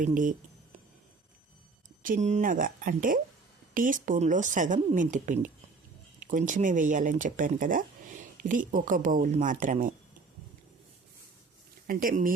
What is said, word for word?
పిండి, చిన్నగా అంటే టీ స్పూన్లో సగం మెంతిపిండి, కొంచెమే వేయాలని చెప్పాను కదా, ఇది ఒక బౌల్ మాత్రమే. అంటే మీ